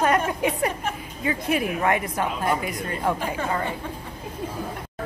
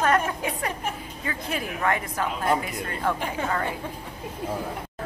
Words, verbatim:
Plant-based? You're kidding, right? It's not plant-based. Okay, all right.